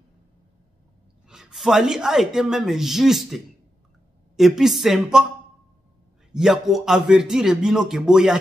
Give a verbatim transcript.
Fally a été même juste et puis sympa. Yako avertir bino ke boya